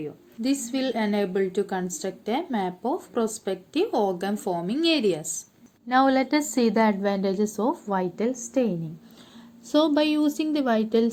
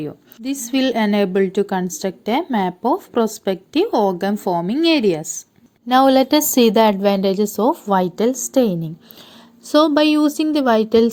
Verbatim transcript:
This will enable to construct a map of prospective organ forming areas. Now let us see the advantages of vital staining. So by using the vital